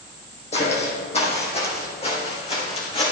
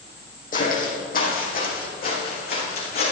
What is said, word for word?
(no speech)